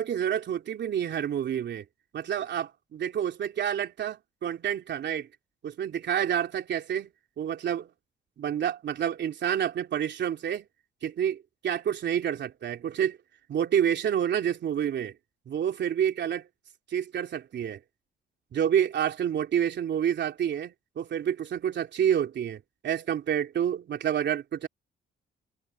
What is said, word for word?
की जरूरत होती भी नहीं है हर मूवी में। मतलब आप देखो उसमें क्या अलग था, कंटेंट था ना एक, उसमें दिखाया जा रहा था कैसे वो मतलब बंदा मतलब इंसान अपने परिश्रम से कितनी क्या कुछ नहीं कर सकता है, कुछ एक मोटिवेशन हो ना जिस मूवी में, वो फिर भी एक अलग चीज कर सकती है। जो भी आजकल मोटिवेशन मूवीज आती हैं वो फिर भी कुछ ना कुछ अच्छी ही होती हैं एज कम्पेयर टू मतलब अगर कुछ